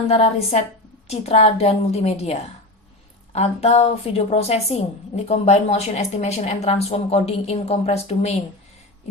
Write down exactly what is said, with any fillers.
antara riset citra dan multimedia atau video processing. Ini combine motion estimation and transform coding in compressed domain.